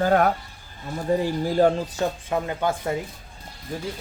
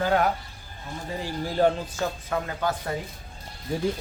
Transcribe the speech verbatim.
আপনারা আমাদের এই মিলন উৎসব সামনে পাঁচ তারিখ যদি